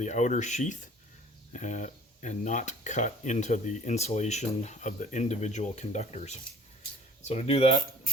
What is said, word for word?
the outer sheath uh, and not cut into the insulation of the individual conductors. So to do that,